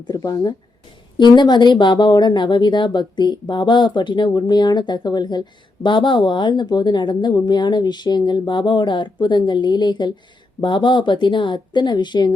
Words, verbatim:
கொடுத்துருப்பாங்க. இந்த மாதிரி பாபாவோட நவவிதா பக்தி, பாபாவை பற்றின உண்மையான தகவல்கள், பாபா வாழ்ந்த போது நடந்த உண்மையான விஷயங்கள், பாபாவோட அற்புதங்கள், லீலைகள், பாபாவை பற்றின அத்தனை விஷயங்கள்